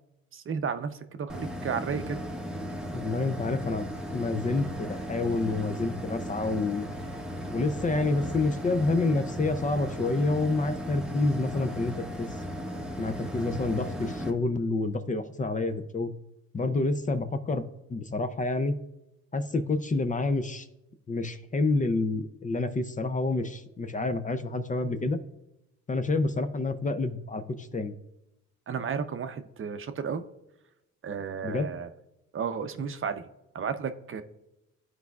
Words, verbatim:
بس اهدى على نفسك كده وخليك على الرايق كده. والله انت عارف انا ما زلت بحاول وما زلت بسعى و... ولسه يعني، بس المشكله الحاله النفسيه صعبه شويه، ومعاك تركيز مثلا في ان انت تحس، معاك تركيز مثلا ضغط الشغل والضغط اللي حاصل عليا في الشغل. برضه لسه بفكر بصراحه يعني. حاسس الكوتش اللي معايا مش مش حمل ال- اللي انا فيه الصراحه. هو مش مش عارف، ما اتعاملش مع حد شباب قبل كده. فانا شايف بصراحه ان انا المفروض اقلب على كوتش تاني. انا معايا رقم واحد آه، شاطر قوي. بجد. اه آه، اسمه يوسف علي. ابعت لك